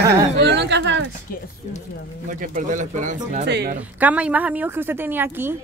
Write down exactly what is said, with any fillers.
Uno nunca sabe. No hay que perder la esperanza. Claro, sí. Claro. Cama, ¿y más amigos que usted tenía aquí?